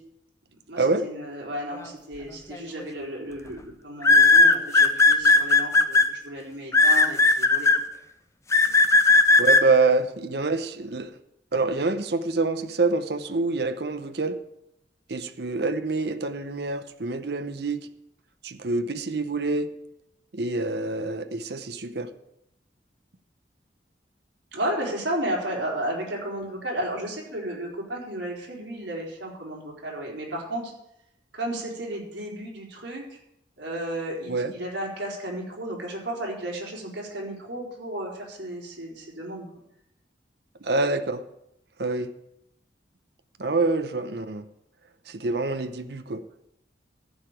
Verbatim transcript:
Moi, Ah ouais? c'était une, heu, ouais, non, moi, Un un c'était c'était juste, j'avais le le le le comme ma maison et en fait, j'ai appuyé sur les lampes, heu, que je voulais allumer et éteindre et puis j'ai volé, quoi. Ouais, bah, il y en a qui l alors il y en a qui sont plus avancés que ça, dans le sens où il y a la commande vocale et tu peux allumer, éteindre la lumière, tu peux mettre de la musique, tu peux baisser les volets et heu et ça, c'est super. Ouais, bah, c'est ça, mais enfin, a avec la commande vocale alors je sais que le le le copain qui nous l'avait fait, lui, il l'avait fait en commande vocale, ouais, mais par contre, comme c'était les débuts du truc, heu, il Ouais. il avait un casque à micro, donc à chaque fois, il fallait qu'il aille chercher son casque à micro pour, heu, faire ses ses ses demandes, quoi. Ah d'accord. Ah oui. Ah ouais, ouais, je vois. Non, non. C'était vraiment les débuts, quoi.